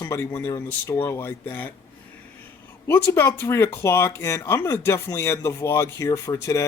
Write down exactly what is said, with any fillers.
somebody when they're in the store like that. Well, it's about three o'clock, and I'm going to definitely end the vlog here for today.